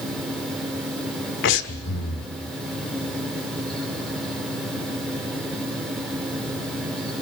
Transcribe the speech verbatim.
(no speech)